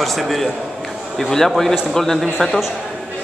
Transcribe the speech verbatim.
Η δουλειά που έγινε στην Golden Team φέτος.